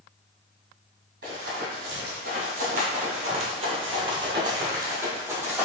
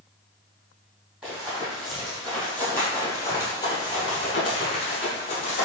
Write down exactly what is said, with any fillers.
(no speech)